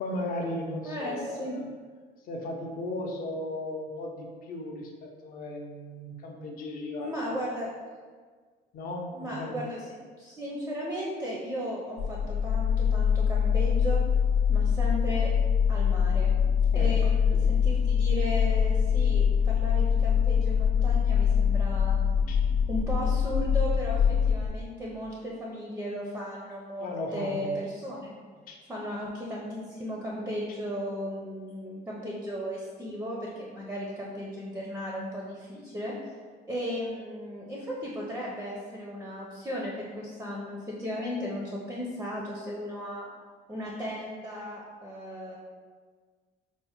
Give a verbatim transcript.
Poi magari, non Eh so, sì. se è faticoso un po' di più rispetto magari a un campeggi Ma rivale, guarda, no? Non Ma guarda, pensi? si- sinceramente io ho fatto tanto tanto campeggio, ma sempre al mare. Ecco, E appunto. sentirti dire sì, parlare di campeggio in montagna mi sembra un po' assurdo, però effettivamente molte famiglie lo fanno, Ah, lo molte fanno. persone fanno anche tantissimo campeggio, mh, campeggio estivo, perché magari il campeggio invernale è un po' difficile. Ehm, infatti potrebbe essere una opzione per quest'anno, effettivamente non ci ho pensato, se uno ha una tenda, ehm